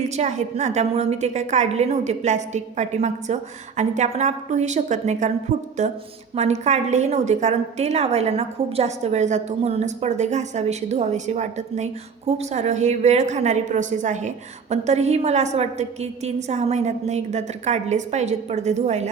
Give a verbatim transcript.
स्टीलचे आहेत ना, त्यामुळं मी ते काही काढले नव्हते प्लॅस्टिक पाठीमागचं, आणि ते आपण आपटूही शकत नाही कारण फुटतं. मग आणि काढलेही नव्हते कारण ते लावायला ना खूप जास्त वेळ जातो, म्हणूनच पडदे घासावेसे धुवावेसे वाटत नाही. खूप सारं हे वेळ खाणारी प्रोसेस आहे, पण तरीही मला असं वाटतं की तीन सहा महिन्यातनं एकदा तर काढलेच पाहिजेत पडदे धुवायला.